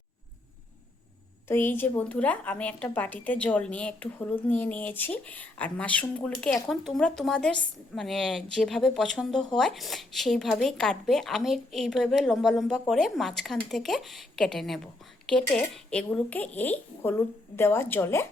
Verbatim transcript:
তো এই যে বন্ধুরা, আমি একটা বাটিতে জল নিয়ে একটু হলুদ নিয়ে নিয়েছি। আর মাশরুমগুলোকে এখন তোমরা তোমাদের মানে যেভাবে পছন্দ হয় সেইভাবেই কাটবে। আমি এইভাবে লম্বা লম্বা করে মাঝখান থেকে কেটে নেব। কেটে এগুলোকে এই হলুদ দেওয়া জলে